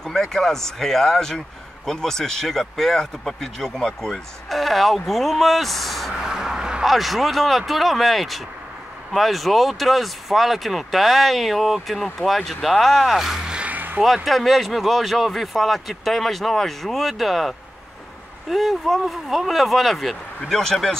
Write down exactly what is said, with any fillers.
Como é que elas reagem quando você chega perto para pedir alguma coisa? É, algumas ajudam naturalmente, mas outras falam que não tem ou que não pode dar, ou até mesmo igual eu já ouvi falar que tem, mas não ajuda. E vamos, vamos levando a vida. Que Deus te abençoe.